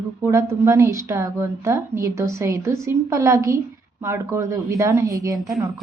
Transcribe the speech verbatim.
ಕೂಡ ತುಂಬಾ ಇಷ್ಟ ಆಗುವಂಥ ನೀರು ದೋಸೆ ಇದು. ಸಿಂಪಲ್ಲಾಗಿ ಮಾಡ್ಕೊಳ್ಳೋದು ವಿಧಾನ ಹೇಗೆ ಅಂತ ನೋಡ್ಕೊ